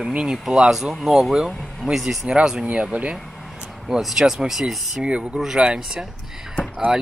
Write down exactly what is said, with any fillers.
Мини-плазу новую. Мы здесь ни разу не были. Вот, сейчас мы всей семьей выгружаемся.